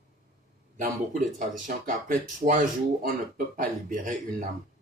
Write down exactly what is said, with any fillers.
dans beaucoup de traditions qu'après trois jours, on ne peut pas libérer une âme.